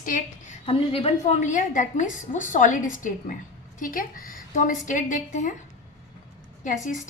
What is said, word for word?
State हमने ribbon form लिया, that means वो सॉलिड स्टेट में, ठीक है। तो हम स्टेट देखते हैं कैसी